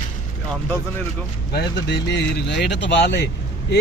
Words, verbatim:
আন্দাজ নেই এরকম ভাই, তো ডেইলি এরকম। এটা তো ভালোই।